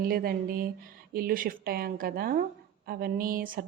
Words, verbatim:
లేదండి, ఇల్లు షిఫ్ట్ అయ్యాం కదా, అవన్నీ